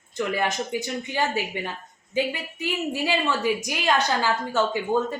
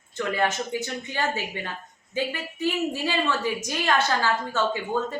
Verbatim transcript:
চলে আসো, পেছন ফিরে আর দেখবে না। দেখবে তিন দিনের মধ্যে যেই আশা না তুমি কাউকে বলতে